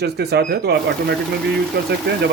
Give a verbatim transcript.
Features के साथ है, तो आप ऑटोमेटिक में भी यूज़ कर सकते हैं। जब